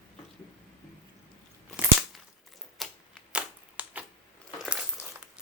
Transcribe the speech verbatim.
(no speech)